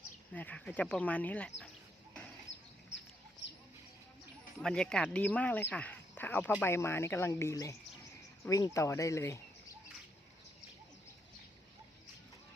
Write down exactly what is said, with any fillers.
นะคะก็จะประมาณนี้แหละบรรยากาศดีมากเลยค่ะถ้าเอาผ้าใบมานี่กำลังดีเลยวิ่งต่อได้เลย